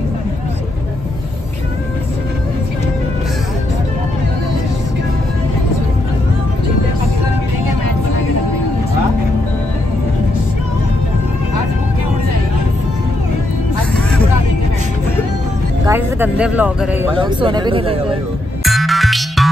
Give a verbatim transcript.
Guys गंदे vlogger है ये लोग, सोने भी नहीं देते।